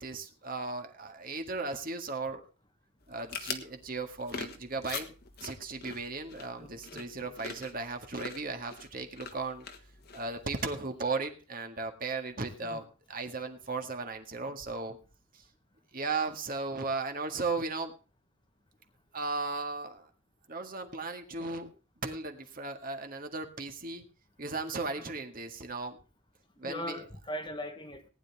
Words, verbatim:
this uh, either Asus or uh, the G four gigabyte six G B variant. Um, this three zero five zero I have to review. I have to take a look on uh, the people who bought it and uh, pair it with the uh, i seven forty-seven ninety. So yeah, so uh, and also you know uh, and also I'm planning to build a different uh, another P C because I'm so addicted in this. You know when we kind of liking it.